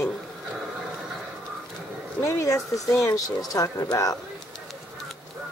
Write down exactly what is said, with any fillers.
Maybe that's the sand she was talking about.